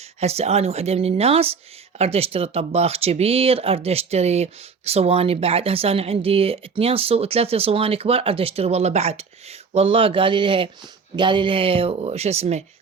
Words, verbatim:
هسه أنا وحدة من الناس أريد أشتري طباخ كبير، أريد أشتري صواني بعد. هسه أنا عندي اثنين صو ثلاثة صواني كبار أريد أشتري والله بعد. والله قال لها قال لها شو اسمه